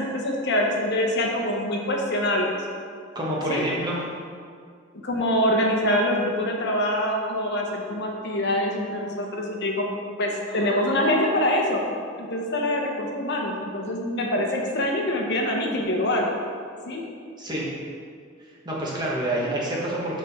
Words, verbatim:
cosas que a veces yo decía como muy cuestionables, Como por ¿sí? ejemplo, Como organizar los grupos de trabajo, hacer como actividades entre nosotros, y yo digo, pues tenemos una agencia para eso, entonces está la de recursos humanos, entonces me parece extraño que me pidan a mí que yo lo haga, ¿sí? sí. No, pues claro, hay, hay ciertas oportunidades